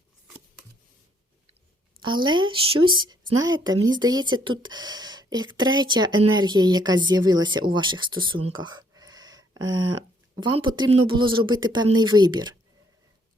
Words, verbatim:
Але щось, знаєте, мені здається, тут як третя енергія, яка з'явилася у ваших стосунках. Вам потрібно було зробити певний вибір.